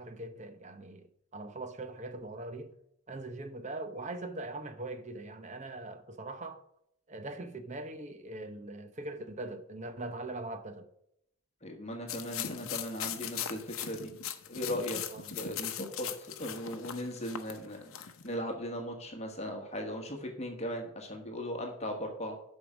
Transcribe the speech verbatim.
الجاي التاني يعني انا بخلص شويه الحاجات اللي ورايا دي، انزل جيم بقى، وعايز ابدا يا عم هوايه جديده. يعني انا بصراحه داخل في دماغي ال- فكره البدل، ان انا اتعلم العب بدل. طيب ما انا كمان انا كمان عندي نفس الفكرة دي. ايه رأيك نظبط وننزل ن- نلعب لنا ماتش مثلا او حاجة، ونشوف اتنين كمان عشان بيقولوا امتع باربعة.